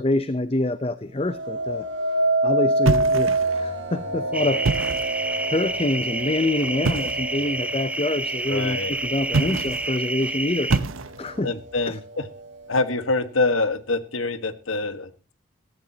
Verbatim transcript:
conservation idea about the Earth, but uh, obviously with the thought of hurricanes and man-eating animals invading their backyards, they're really right. not thinking about their own self-preservation either. And then, have you heard the the theory that the